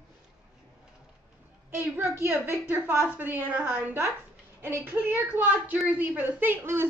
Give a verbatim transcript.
A rookie of Victor Foss for the Anaheim Ducks, and a clear cloth jersey for the Saint Louis